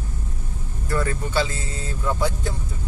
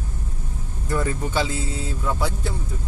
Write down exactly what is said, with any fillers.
dua ribu kali berapa jam tuh?